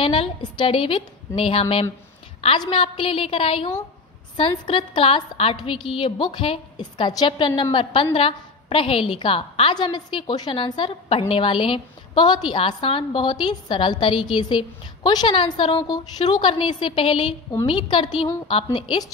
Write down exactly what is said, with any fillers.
Channel study with Neha ma'am. आज मैं आपके लिए लेकर आई हूँ संस्कृत क्लास आठवीं की ये बुक है। इसका चैप्टर नंबर पंद्रह प्रहेलिका। आज हम इसके क्वेश्चन आंसर पढ़ने वाले हैं बहुत ही आसान, बहुत ही सरल तरीके से। क्वेश्चन आंसरों को शुरू करने से पहले उम्मीद करती हूँ आपने इस